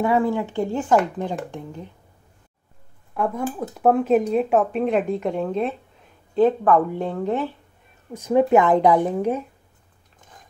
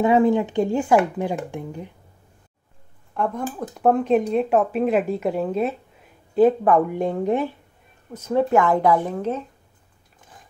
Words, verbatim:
पंद्रह मिनट के लिए साइड में रख देंगे। अब हम उत्पम के लिए टॉपिंग रेडी करेंगे। एक बाउल लेंगे, उसमें प्याज डालेंगे,